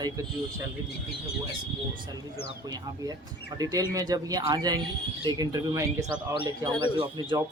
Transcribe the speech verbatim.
का जो सैलरी देखी है वो वो सैलरी जो आपको यहाँ भी है। और डिटेल में जब ये आ जाएंगी तो एक इंटरव्यू मैं इनके साथ और लेके आऊँगा जो अपनी जॉब